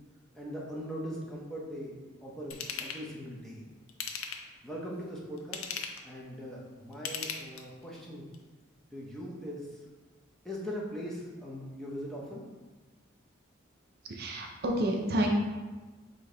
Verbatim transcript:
and the unnoticed comfort they offer us every single day. Welcome to this podcast, and uh, my uh, question to you is Is there a place um, you visit often? Okay, thank